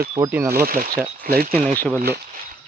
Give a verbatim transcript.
ಕೋಟಿ ನಲ್ವತ್ತು lakh slides negotiable.